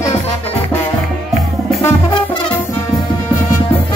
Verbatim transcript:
(no speech)